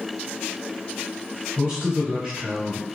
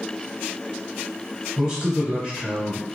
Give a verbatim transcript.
Close to the Dutch town